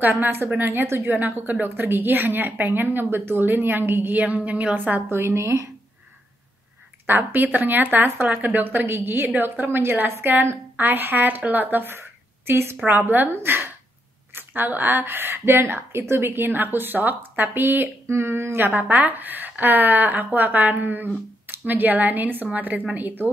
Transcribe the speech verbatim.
Karena sebenarnya tujuan aku ke dokter gigi hanya pengen ngebetulin yang gigi yang nyengil satu ini. Tapi ternyata setelah ke dokter gigi, dokter menjelaskan I had a lot of teeth problem. Dan itu bikin aku shock. Tapi nggak hmm, apa-apa, uh, aku akan ngejalanin semua treatment itu.